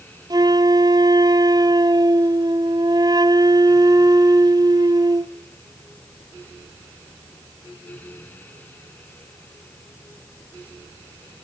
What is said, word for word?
(no speech)